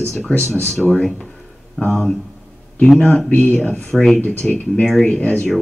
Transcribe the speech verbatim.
It's the Christmas story. Um, do not be afraid to take Mary as your